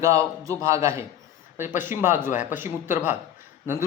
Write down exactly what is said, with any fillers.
गाव जो भाग आहे म्हणजे पश्चिम भाग जो आहे, पश्चिम उत्तर भाग नंदुरबार